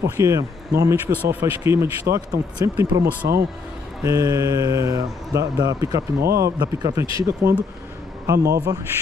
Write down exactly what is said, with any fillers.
Porque normalmente o pessoal faz queima de estoque, então sempre tem promoção é, da, da picape nova, da picape antiga quando a nova